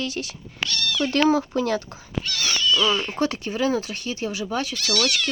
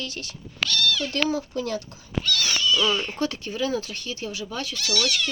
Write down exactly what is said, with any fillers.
Ходімо в понятку. Котиків, Рено, трахіт, я вже бачу, це очки